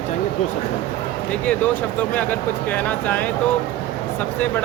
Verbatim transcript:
चाहेंगे दो शब्दों में? देखिए, दो शब्दों में अगर कुछ कहना चाहें तो सबसे बड़ा